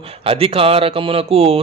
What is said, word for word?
అధికారకమునకు